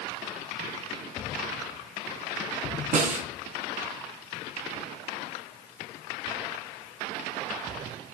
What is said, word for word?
(no speech)